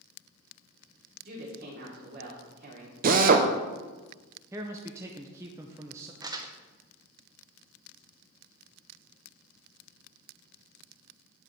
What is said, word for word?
Judas came out to the well, carrying... Care must be taken to keep him from the sun.